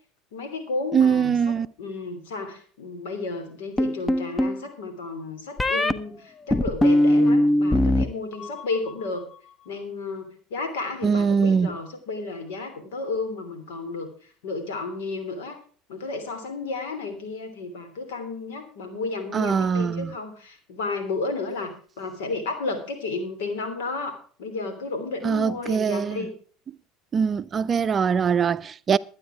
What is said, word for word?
Mấy cái cuốn mà sách Ừm. ừm, sao bây giờ trên thị trường tràn lan sách mà toàn là sách in chất lượng đẹp đẽ lắm, bà có thể mua trên Shopee cũng được. Nên ờ, giá cả thì bà cũng biết Ừm. rồi, Shopee là giá cũng tối ưu mà mình còn được lựa chọn nhiều nữa. Mình có thể so sánh giá này kia, thì bà cứ cân nhắc bà mua dần mua dần đi, chứ Ờ. không vài bữa nữa là bà sẽ bị áp lực cái chuyện tiền nong đó. Bây giờ cứ rủng rỉnh mua Ok. dần dần đi. Ừm, ok rồi rồi rồi. Vậy